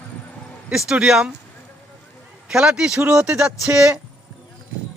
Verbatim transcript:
Stadium. খেলাটি শুরু হতে যাচ্ছে